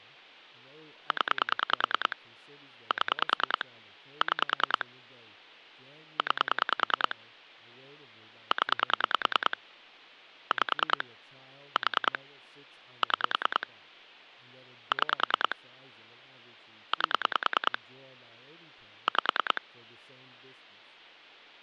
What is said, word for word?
no accurate authority considers that a horse will travel thirty miles in a day, dragging on its bar a weight of about two hundred pounds, including a child whose mother sits on the horse's back, and that a dog of the size of an average retriever would draw about eighty pounds for the same distance.